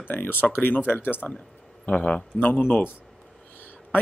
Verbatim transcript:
tem. Eu só creio no Velho Testamento, uhum. não no Novo.